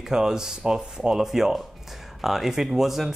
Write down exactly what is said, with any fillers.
because of all of y'all. Uh, if it wasn't